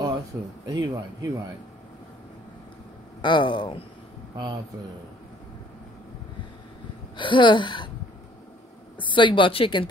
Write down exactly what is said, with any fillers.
Oh, that's it. He right. He right. Oh. Oh, that's it. So you bought chicken